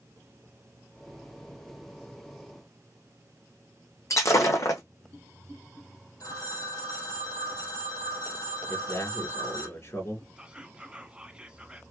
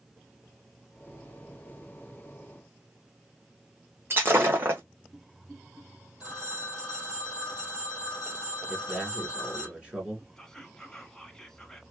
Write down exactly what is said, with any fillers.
If that is all your trouble.